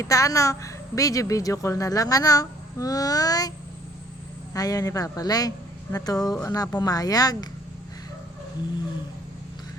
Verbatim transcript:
Kita ano, video-video call na lang ano. Ay. Ayaw ni Papa Le na to na pumayag. Hmm.